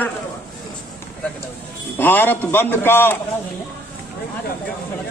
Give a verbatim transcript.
भारत बंद का